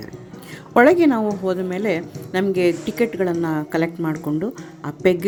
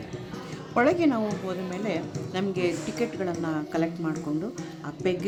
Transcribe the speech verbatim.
ಒಳಗೆ ನಾವು ಹೋದ ಮೇಲೆ ನಮಗೆ ಟಿಕೆಟ್ಗಳನ್ನು ಕಲೆಕ್ಟ್ ಮಾಡಿಕೊಂಡು ಆ ಪೆಗ್